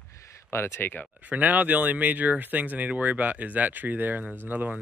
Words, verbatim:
a lot of takeout. For now, the only major things I need to worry about is that tree there, and there's another one